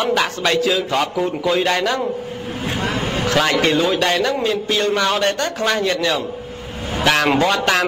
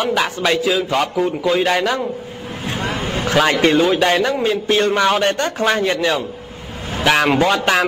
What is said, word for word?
đã bay chương thọp cụt cùi đây nắng lại cái lùi đây nắng miền piêu màu đây tất khai nhiệt nhầm tam bó tam